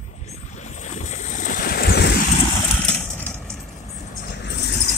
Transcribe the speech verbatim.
(no speech)